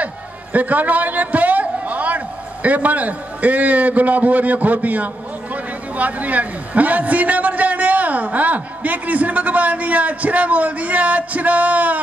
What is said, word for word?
ए कानो आई थे कौन ए मन ए गुलाबू वाली खोदियां खोदियां की बात नहीं आगी ये सीना पर जाने हां ये कृष्ण भगवान दी अक्षरा बोल दी अक्षरा